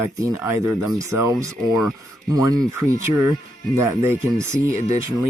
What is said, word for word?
affecting either themselves or one creature that they can see. Additionally,